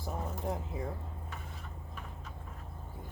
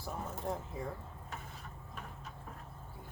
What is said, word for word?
on down here.